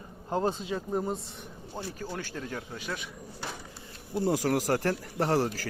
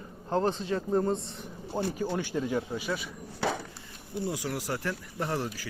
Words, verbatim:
Hava sıcaklığımız on iki on üç derece arkadaşlar. Bundan sonra zaten daha da düşecek.